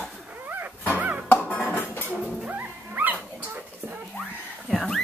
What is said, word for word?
Yeah.